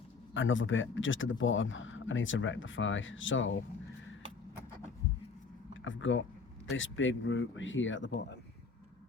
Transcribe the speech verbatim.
another bit just at the bottom I need to rectify. So I've got this big root here at the bottom.